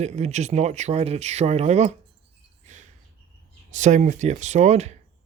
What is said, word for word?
We've just nitrated it straight over. Same with the other side.